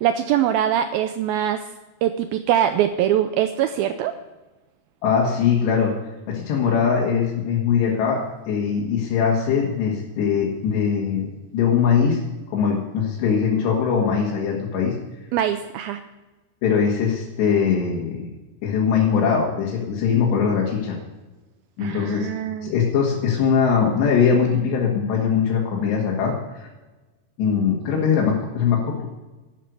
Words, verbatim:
la chicha morada es más eh, típica de Perú. ¿Esto es cierto? Ah, sí, claro. La chicha morada es, es muy de acá eh, y se hace este, de, de un maíz, como el- no sé si le dicen choclo o maíz allá en tu país, Maíz, ajá. pero es, este, es de un maíz morado, de ese, de ese mismo color de la chicha. Entonces, Ah, esto es es una, una bebida muy típica que acompaña mucho las comidas acá. Mm, creo que es de la más, de las más popular.